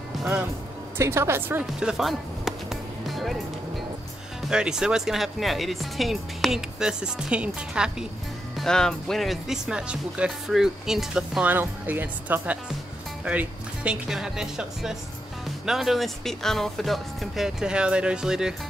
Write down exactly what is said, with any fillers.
Um, Team Top Hats through to the final. Alrighty. Alrighty, so what's going to happen now? It is Team Pink versus Team Cappy. Um, winner of this match will go through into the final against Top Hats. Alrighty, Pink are going to have their shots first. Now I'm doing this a bit unorthodox compared to how they usually do.